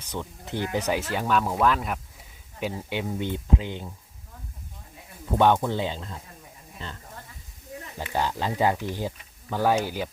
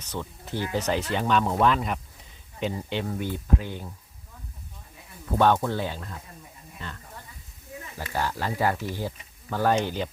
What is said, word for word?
สุดที่ไปใส่เสียงมาเมื่อวานครับเป็น เอ็ม วี เพลงผู้บ่าวคนแรกนะครับอ่ะแล้วก็หลังจากที่เฮ็ดมาไล่เรียบ